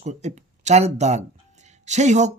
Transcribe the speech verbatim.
চারের দাগ, সেই হোক